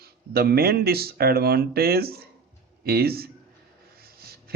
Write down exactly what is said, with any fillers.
The main disadvantage is